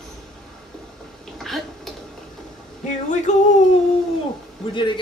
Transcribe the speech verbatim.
Here we go! We did it, guys.